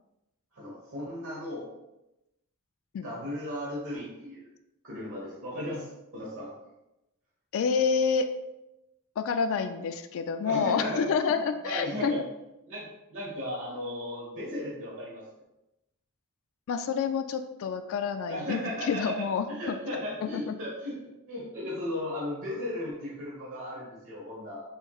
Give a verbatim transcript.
あの、ホンダの うん。ダブリューアールブイ っていう車です。わかります小田さええわからないんですけどん。も、はいはいはい。な、なんか、あの、ベゼルってわかります？ まあ、それもちょっとわからないんですけども、なんかその、あの、ベゼルっていう車があるんですよ、ホンダ。